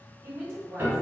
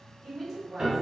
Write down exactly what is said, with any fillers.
Imagine once